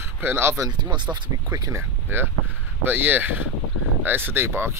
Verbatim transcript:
put in the oven. You want stuff to be quick in there, yeah. But yeah, that is today. But I'll keep